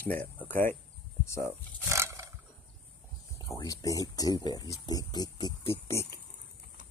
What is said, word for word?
man. Okay, so oh, he's big too, man. He's big, big, big, big, big.